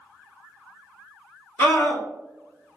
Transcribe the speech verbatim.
Ah!